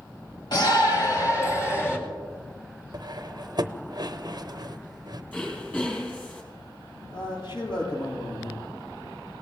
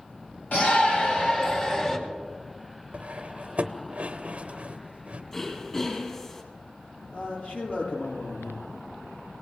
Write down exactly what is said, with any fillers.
Uh, she like